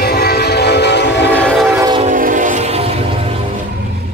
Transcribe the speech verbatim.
(no speech)